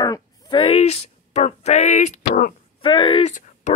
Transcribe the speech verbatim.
burnt face, burnt face, burnt face.